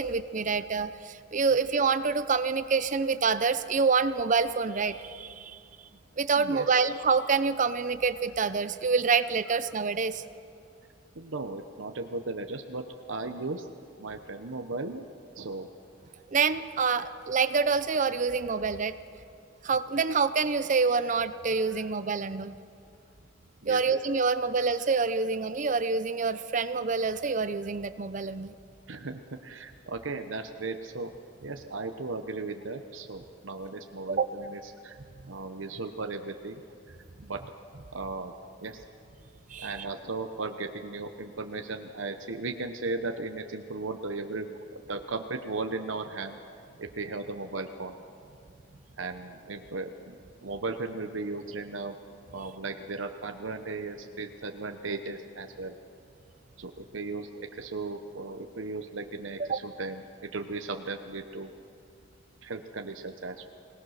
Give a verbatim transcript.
with me, right? Uh, you, if you want to do communication with others, you want mobile phone, right? Without Yes. mobile, how can you communicate with others? You will write letters nowadays. No, it's not about the letters, but I use my friend mobile. So Then, uh, like that also you are using mobile, right? How then how can you say you are not uh, using mobile and all? You are yes, yes. using your mobile also. You are using only. You are using your friend mobile also. You are using that mobile only. Okay, that's great. So yes, I too agree with that. So nowadays mobile phone is uh, useful for everything. But uh, yes, and also for getting new information, I see we can say that in a simple word, the every the complete world in our hand if we have the mobile phone. And if uh, mobile phone will be used in now, um, like there are advantages, disadvantages as well. So if we use excessive, uh, if we use like in excessive time, it will be sometimes lead to health conditions as well.